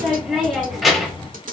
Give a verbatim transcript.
So play eggs.